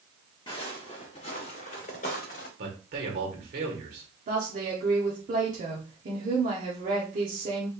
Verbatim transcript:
But they have all been failures. Thus they agree with Plato, in whom I have read these same